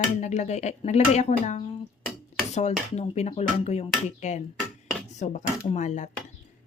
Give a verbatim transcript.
Dahil naglagay, ay, naglagay ako ng salt nung pinakuluan ko yung chicken. So, baka umalat.